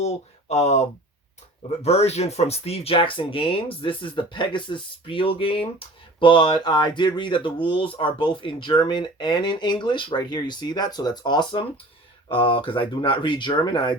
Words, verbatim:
uh, version from Steve Jackson Games. This is the Pegasus Spiel game, but I did read that the rules are both in German and in English. Right here, you see that, so that's awesome, because uh, I do not read German, and I